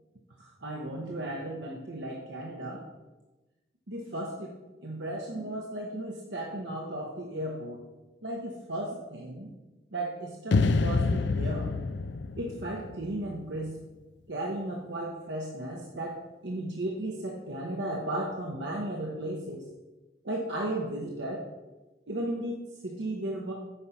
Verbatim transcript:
I want to add a country like Canada. The first im- impression was like, you know, stepping out of the airport. Like the first thing that struck me was the air. It felt clean and crisp, carrying a quiet freshness that immediately set Canada apart from many other places like I had visited. Even in the city, there were